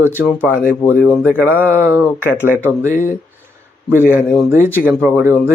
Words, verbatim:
వచ్చి పానీపూరి ఉంది, ఇక్కడ కట్లెట్ ఉంది, బిర్యానీ ఉంది, చికెన్ పకోడీ ఉంది.